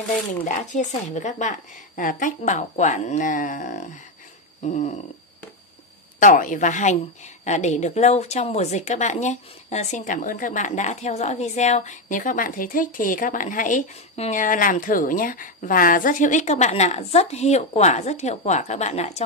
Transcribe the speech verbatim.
Đây mình đã chia sẻ với các bạn à, cách bảo quản à, um, tỏi và hành à, để được lâu trong mùa dịch các bạn nhé. À, xin cảm ơn các bạn đã theo dõi video. Nếu các bạn thấy thích thì các bạn hãy um, làm thử nhé. Và rất hữu ích các bạn ạ, rất hiệu quả, rất hiệu quả các bạn ạ.